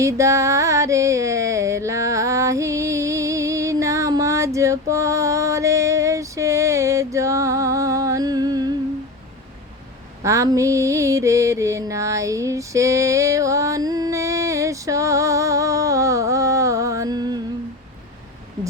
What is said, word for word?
দিদারে এলাহি নামাজ পড়ে সে জন, আমিরের নাই সে অন্বেষণ।